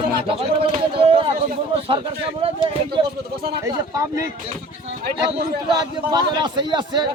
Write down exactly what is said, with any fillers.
সরকারকে বলে যে এই যে পাবলিক আছে